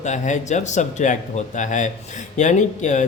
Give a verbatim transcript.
होता है जब सब्ट्रैक्ट होता है, यानी